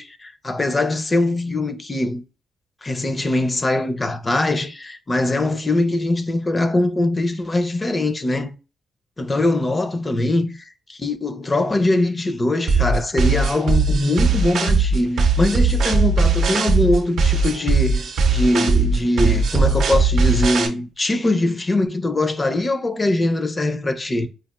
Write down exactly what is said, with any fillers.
Apesar de ser um filme que recentemente saiu em cartaz, mas é um filme que a gente tem que olhar com um contexto mais diferente, né? Então eu noto também que o Tropa de Elite dois, cara, seria algo muito bom para ti. Mas deixa eu te perguntar, tu tem algum outro tipo de, de, de, como é que eu posso te dizer, tipos de filme que tu gostaria ou qualquer gênero serve para ti?